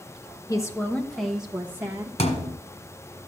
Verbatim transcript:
His swollen face was sad.